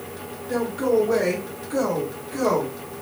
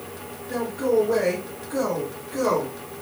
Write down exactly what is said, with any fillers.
Don't go away. Go, go.